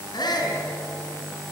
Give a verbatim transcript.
(no speech)